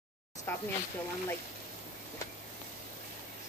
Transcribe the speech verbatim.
Stop me until I'm like